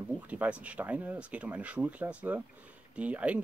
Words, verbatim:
Buch Die weißen Steine. Es geht um eine Schulklasse, die eigentlich